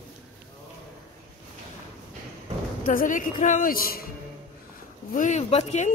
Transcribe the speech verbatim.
Тазабек Икрамович, вы в Баткене?